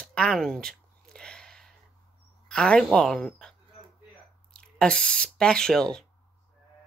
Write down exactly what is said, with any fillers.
and I want a special